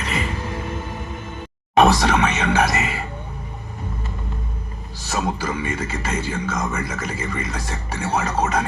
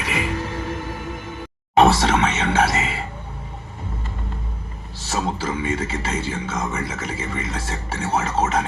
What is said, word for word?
అవసరమై ఉండాలి. సముద్రం మీదకి ధైర్యంగా వెళ్ళగలిగే వీళ్ళ శక్తిని వాడుకోవడానికి